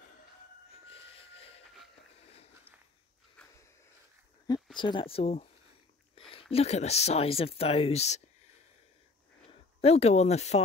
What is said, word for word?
So that's all. Look at the size of those. They'll go on the farm.